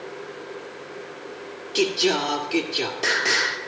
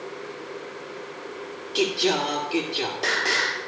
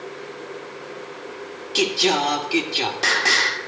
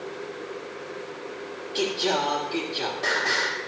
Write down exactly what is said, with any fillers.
Good job, good job.